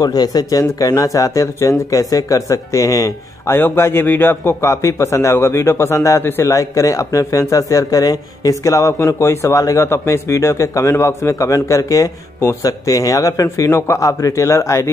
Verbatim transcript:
ऐसे चेंज करना चाहते हैं तो चेंज कैसे कर सकते हैं। आई होप गाइस ये वीडियो आपको काफी पसंद आया होगा। वीडियो पसंद आया तो इसे लाइक करें, अपने फ्रेंड्स के साथ शेयर करें। इसके अलावा आपको कोई सवाल रहेगा तो अपने इस वीडियो के कमेंट बॉक्स में कमेंट करके पूछ सकते हैं। अगर फ्रेंड फिनो का आप रिटेलर आईडी